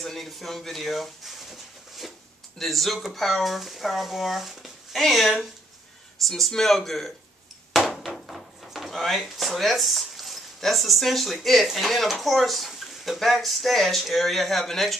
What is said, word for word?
I need to film video. The Zuka Power Power Bar and some Smell Good. Alright, so that's that's essentially it. And then of course the back stash area, I have an extra